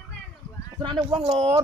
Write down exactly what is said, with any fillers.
Senang wong lon.